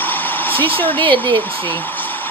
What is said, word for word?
She sure did, didn't she?